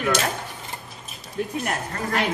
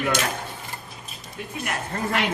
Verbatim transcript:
Bettina.